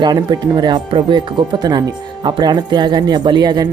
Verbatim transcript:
ప్రాణం పెట్టిన మరి ఆ ప్రభు యొక్క గొప్పతనాన్ని, ఆ ప్రాణ త్యాగాన్ని, ఆ బలియాగాన్ని